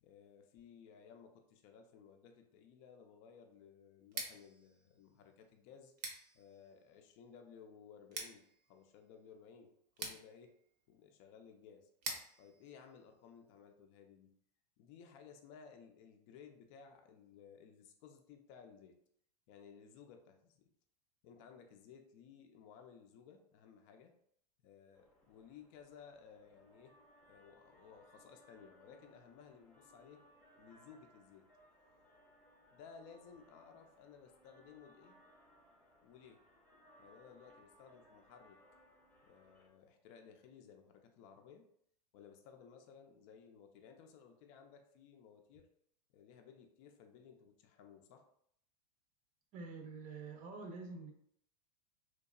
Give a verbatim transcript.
آه، في ايام ما كنت شغال في المعدات التقيله انا بغير لمكن المحركات الجاز آه، عشرين دبليو واربعين خمستاشر دبليو واربعين، كل ده ايه شغال للجاز. طيب ايه يا عم الارقام اللي انت عملته الهادي دي؟ دي حاجه اسمها الجريد بتاع الفيسكوزيتي بتاع الزيت، يعني اللزوجه بتاعت الزيت. انت عندك الزيت ليه معامل اللزوجه اهم حاجه آه وليه كذا آه يعني ايه آه خصائص تانية، ولكن اهمها اللي بنبص عليه لزوجه الزيت. ده لازم اعرف انا بستخدمه لايه وليه. يعني انا دلوقتي بستخدم في محرك آه احتراق داخلي زي محركات العربيه، ولا بستخدم مثلا زي المواتير. يعني انت مثلا قلت لي عندك في مواتير ليها بلي كتير، فالبلي انتوا بتشحموه صح؟ ال- اه لازم.